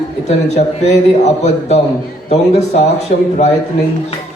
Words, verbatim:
ఇతను చెప్పేది అబద్ధం, దొంగ సాక్ష్యం ప్రయత్నించి